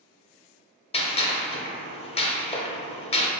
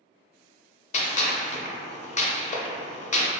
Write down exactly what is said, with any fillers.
(no speech)